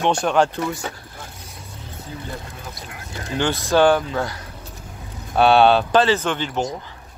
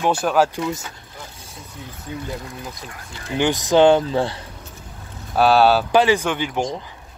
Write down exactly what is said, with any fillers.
Bonsoir à tous. Nous sommes à Palaiseau-Villebon.